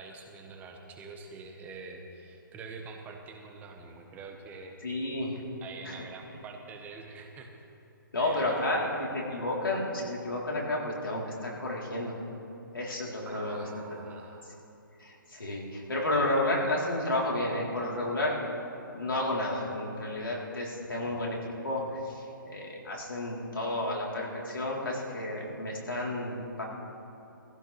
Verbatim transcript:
subiendo el archivo, sí. Eh, creo que compartimos lo mismo. Creo que sí. Hay una gran parte de él. No, pero acá, si te equivocan, si te equivocan acá, pues tengo que estar corrigiendo. Eso es lo que no me gusta. Sí, pero por lo regular hacen un trabajo bien, ¿eh? Por lo regular no hago nada. En realidad es, tengo un buen equipo, eh, hacen todo a la perfección, casi que me están